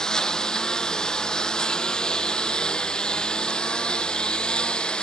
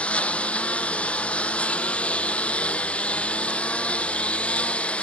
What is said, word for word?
(no speech)